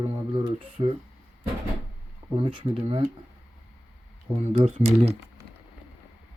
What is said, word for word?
Mobil ölçüsü on üç milime on dört milim.